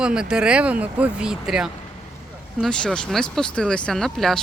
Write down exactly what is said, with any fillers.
Деревами повітря. Ну що ж, ми спустилися на пляж.